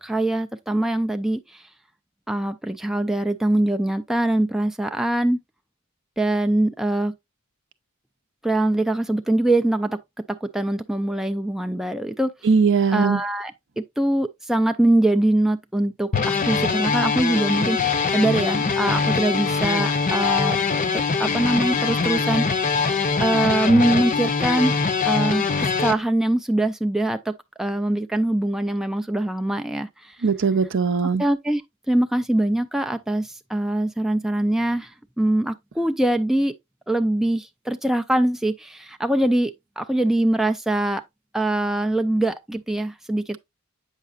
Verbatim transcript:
Kayak terutama yang tadi, eee, perihal dari tanggung jawab nyata dan perasaan dan, eee yang tadi Kakak sebutkan juga ya tentang ketak ketakutan untuk memulai hubungan baru itu, Iya. eee, itu sangat menjadi not untuk aku sih karena kan aku juga mungkin sadar ya, eee, aku tidak bisa, eee, te apa namanya, terus-terusan, eee, memikirkan, eee, kesalahan yang sudah-sudah atau, eee, memikirkan hubungan yang memang sudah lama ya. Betul Oke betul. oke, terima kasih banyak Kak atas, eee, saran-sarannya, mmm, aku jadi lebih tercerahkan sih. Aku jadi aku jadi merasa, eee, lega gitu ya sedikit.